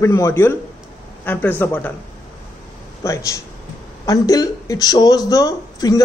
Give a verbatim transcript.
module and press the button, right, until it shows the finger